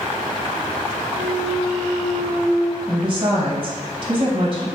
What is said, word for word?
And besides, 'tis a much